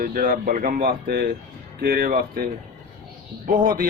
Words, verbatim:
ਜਿਹੜਾ ਬਲਗਮ ਵਾਸਤੇ, ਕੇਰੇ ਵਾਸਤੇ ਬਹੁਤ ਹੀ